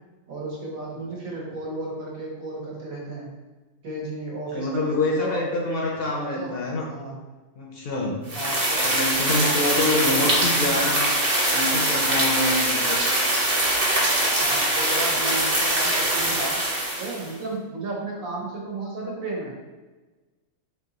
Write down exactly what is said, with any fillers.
और उसके बाद मुझे फिर कॉल वॉल करके कॉल करते रहते हैं कि जी अच्छा, ऑफिस मतलब में। वैसा टाइप का तुम्हारा काम रहता है ना। हाँ अच्छा। हाँ तो तो बहुत ही ज्यादा मेहनत करना होगा इसमें तो। हाँ तो यार मैं ये चीज सोच रहा था, तो मतलब मुझे अपने काम से तो बहुत ज्यादा प्रेम है।